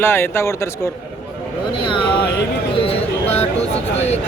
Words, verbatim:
ఎంత కొడతారు స్కోర్?